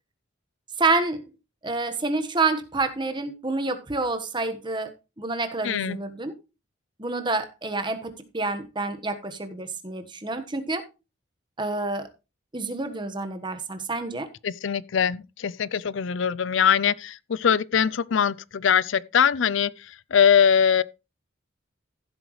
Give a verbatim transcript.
Sen, eee, senin şu anki partnerin bunu yapıyor olsaydı buna ne kadar Hıı. üzülürdün? Bunu da, eee, ya, empatik bir yönden yaklaşabilirsin diye düşünüyorum. Çünkü, eee, üzülürdün zannedersem. Sence? Kesinlikle, kesinlikle çok üzülürdüm. Yani, bu söylediklerin çok mantıklı gerçekten. Hani, eee